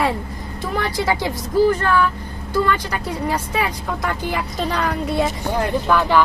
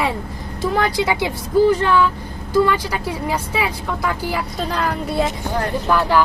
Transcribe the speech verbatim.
Tu macie takie wzgórza, tu macie takie miasteczko, takie jak to na Anglię wypada.